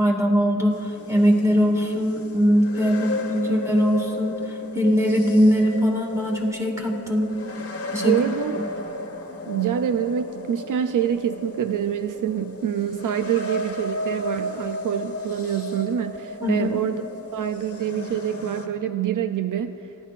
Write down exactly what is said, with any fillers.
faydalı oldu. Yemekleri olsun, kültürleri olsun, dilleri, dinleri falan bana çok şey kattın. Teşekkür ederim. Rica ederim. Ne demek, gitmişken şeyi de kesinlikle denemelisin. Hmm, cider diye bir içecekleri var. Alkol kullanıyorsun değil mi? Ee, orada cider diye bir içecek var. Böyle bira gibi.